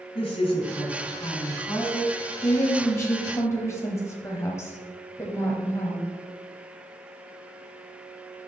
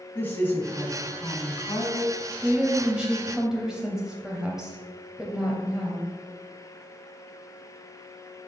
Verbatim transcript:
This isn't the time, Carly. Maybe when she's come to her senses, perhaps, but not now.